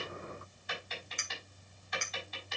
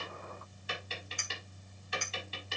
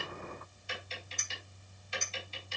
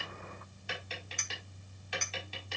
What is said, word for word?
(no speech)